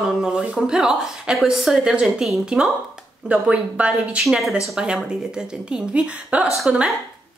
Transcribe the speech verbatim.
non, non lo ricomprerò, è questo detergente intimo. Dopo i vari vicineti, adesso parliamo dei detergenti intimi, però secondo me